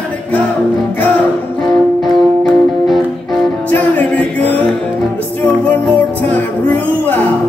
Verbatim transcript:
Go, go. Johnny be good. Let's do it one more time. Rule out.